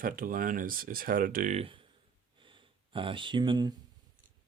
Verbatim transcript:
had to learn is, is how to do uh, human